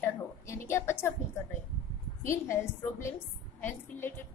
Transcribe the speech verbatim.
Better हो, यानी कि आप अच्छा फील कर रहे हो। Feel health problems, health related